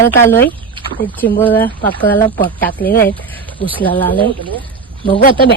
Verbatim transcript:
आलोय चिंबोळ्या पाकळाला पग टाकलेले आहेत उचलाला आलोय बघू आता